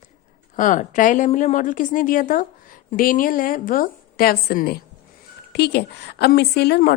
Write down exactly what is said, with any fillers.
हाँ, ट्राइलैमिलर मॉडल किसने दिया था? डेनियल है व डेवसन ने। ठीक है, अब मिसेलर मॉडल